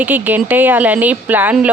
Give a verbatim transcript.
గెంటేయాలని ప్లాన్లో